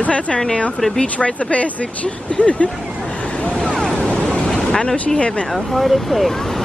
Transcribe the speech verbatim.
It's her turn now for the beach rites of passage. I know she having a heart attack.